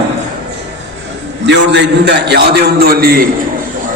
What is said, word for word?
ದೇವ್ರದಿಂದ ಯಾವುದೇ ಒಂದು ಅಲ್ಲಿ